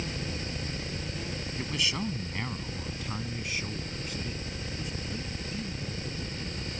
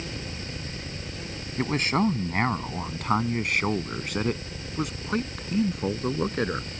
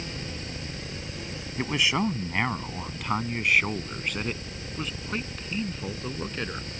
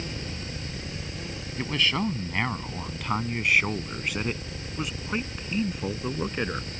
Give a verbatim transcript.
It was so narrow on Tanya's shoulders that it was quite painful to look at her.